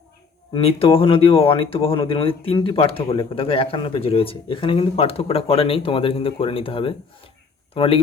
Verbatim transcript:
নিত্যবহ নদী ও অনিত্যবহ নদীর মধ্যে তিনটি পার্থক্য লেখো। দেখো একান্ন পেজে রয়েছে, এখানে কিন্তু পার্থক্যটা করা নেই, তোমাদের কিন্তু করে নিতে হবে। তোমরা